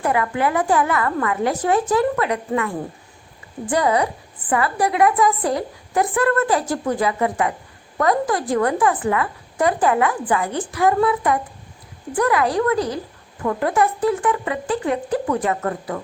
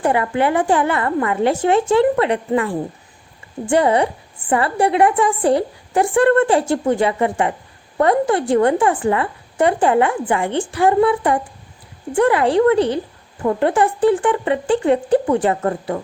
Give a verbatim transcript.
तर आपल्याला त्याला मारल्याशिवाय चैन पडत नाही. जर साप दगडाचा असेल तर सर्व त्याची पूजा करतात, पण तो जिवंत असला तर त्याला जागीच ठार मारतात. जर आई वडील फोटोत असतील तर प्रत्येक व्यक्ती पूजा करतो.